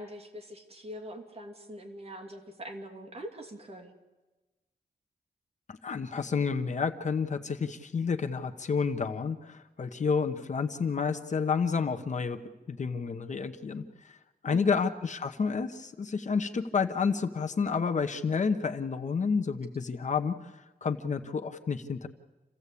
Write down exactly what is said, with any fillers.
Eigentlich, bis sich Tiere und Pflanzen im Meer an solche Veränderungen anpassen können. Anpassungen im Meer können tatsächlich viele Generationen dauern, weil Tiere und Pflanzen meist sehr langsam auf neue Bedingungen reagieren. Einige Arten schaffen es, sich ein Stück weit anzupassen, aber bei schnellen Veränderungen, so wie wir sie haben, kommt die Natur oft nicht hinterher.